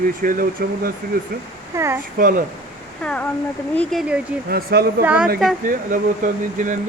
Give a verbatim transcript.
Şeyle o çamurdan sürüyorsun. He. Şifalı. Ha anladım. İyi geliyor cilt. Ha, sağlık bakanına gitti. Laboratuvarın incelendi.